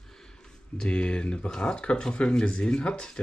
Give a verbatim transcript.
den Bratkartoffeln gesehen hat.